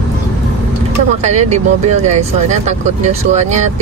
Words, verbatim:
Kita makannya di mobil guys, soalnya takut Joshua-nya